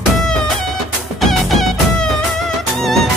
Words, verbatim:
(no speech)